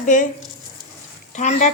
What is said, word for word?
ঠান্ডা